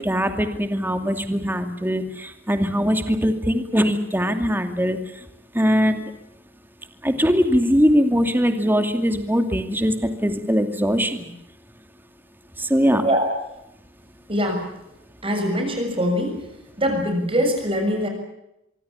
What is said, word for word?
gap between how much we handle and how much people think we can handle. And I truly believe emotional exhaustion is more dangerous than physical exhaustion. So, yeah. Yeah, as you mentioned, for me, the biggest learning